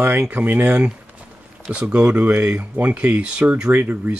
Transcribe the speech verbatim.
line coming in. This will go to a one K surge rated resistor.